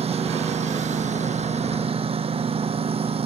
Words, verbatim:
(no speech)